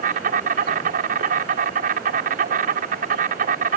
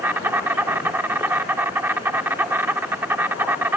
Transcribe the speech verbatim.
(no speech)